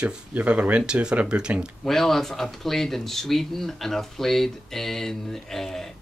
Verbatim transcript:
you've, you've ever went to for a booking? Well, I've, I've played in Sweden and I've played in uh,